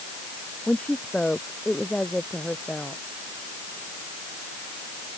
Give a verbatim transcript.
When she spoke, it was as if to herself.